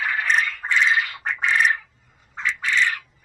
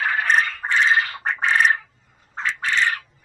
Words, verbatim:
(no speech)